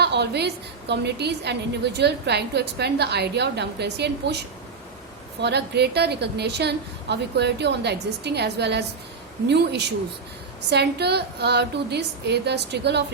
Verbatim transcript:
always communities and individuals trying to expand the idea of democracy and push for a greater recognition of equality on the existing as well as new issues. Central uh, to this is the struggle of